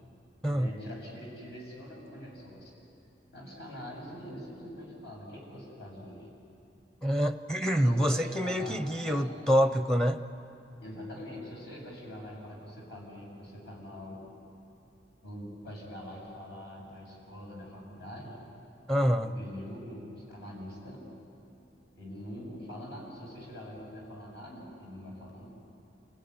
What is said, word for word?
Hã. É, já te direciona para onde é que são você. Na psicanálise, ele simplesmente fala: "O que que você faz hoje?". Hã, você que meio que guia o tópico, né? Exatamente. Se você vai chegar lá e falar que você tá bem, que você tá mal, ou vai chegar lá e falar da escola, da faculdade, Aham. primeiro o psicanalista, ele não fala nada. Se você chegar lá e não quiser falar nada, ele não vai falar nada.